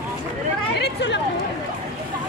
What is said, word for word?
Diretso lang po.